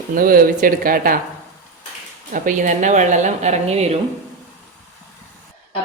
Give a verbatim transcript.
ഒന്ന് വേവിച്ചെടുക്കാം കേട്ടോ. അപ്പോൾ ഈ തന്നെ വെള്ളമെല്ലാം ഇറങ്ങി വരും.